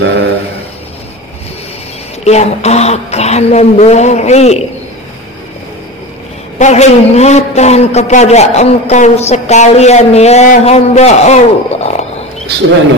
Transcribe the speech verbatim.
yang akan memberi peringatan kepada engkau sekalian ya hamba Allah.